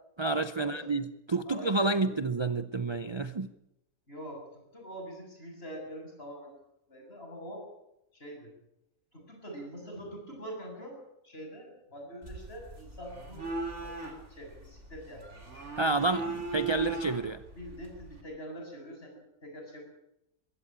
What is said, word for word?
Ha, araç fena değil. Tuk-tukla falan gittiniz zannettim ben ya. Yok, tuk tuk o bizim sivil seyahatlerimiz tamamen tuk tuklaydı ama o şeydi. Tuk tuk da değil. Mısır'da tuk tuk var kanka. Şeyde Bangladeş'te insanlar bunu motosiklet şey bisiklet yani. Ha, adam tekerleri çeviriyor. Bildiğin bir tekerleri çeviriyor. Sen de teker çevir.